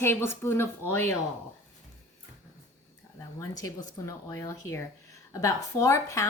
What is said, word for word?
tablespoon of oil. Got that one tablespoon of oil here. About four pounds